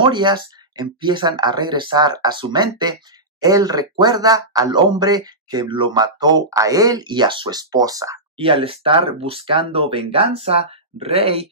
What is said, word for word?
memorias empiezan a regresar a su mente, él recuerda al hombre que lo mató a él y a su esposa. Y al estar buscando venganza, Rey